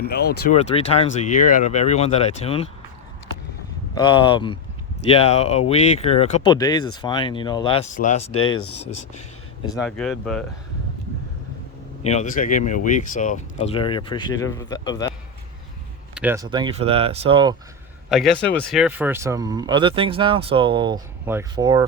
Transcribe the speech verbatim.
No, two or three times a year out of everyone that I tune. Um, yeah, a week or a couple of days is fine. You know, last last day is, is is not good, but you know, this guy gave me a week, so I was very appreciative of that, of that. Yeah, so thank you for that. So I guess it was here for some other things now. So like four